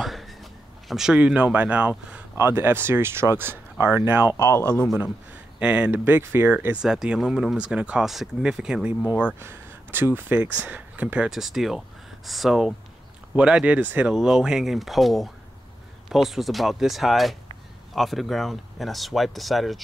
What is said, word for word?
I'm sure you know by now, all the F-Series trucks are now all aluminum. And the big fear is that the aluminum is going to cost significantly more to fix compared to steel. So what I did is hit a low-hanging pole. Post was about this high off of the ground, and I swiped the side of the